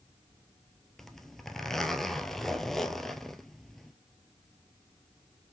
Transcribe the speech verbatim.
(no speech)